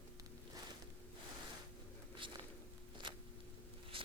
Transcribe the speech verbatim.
(no speech)